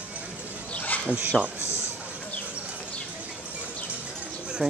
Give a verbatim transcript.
and shops.